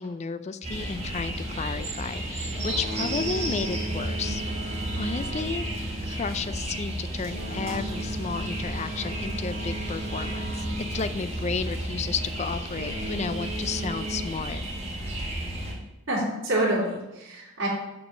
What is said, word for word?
nervously and trying to clarify, which probably made it worse. Honestly, crushes seem to turn every small interaction into a big performance. It's like my brain refuses to cooperate when I want to sound smart. Totally. I